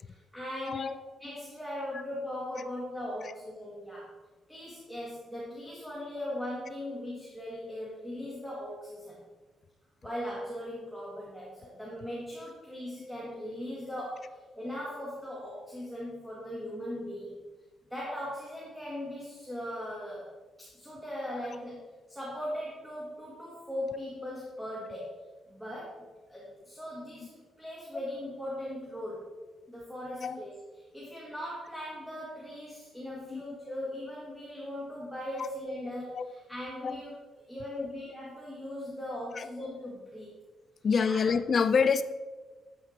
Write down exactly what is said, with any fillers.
And next, I want to talk about the oxygen. Yeah, trees. Yes, the trees only have one thing which re- uh, release the oxygen while absorbing carbon dioxide. The mature trees can release the enough of the oxygen for the human being. That oxygen can be uh, suit, uh, like supported to two to four peoples per day. But uh, so this plays very important role. The forest plays. If you not plant the trees in a future, even we'll want to buy a cylinder, and we even we have to use the oxygen to breathe. Yeah, yeah. Like nowadays,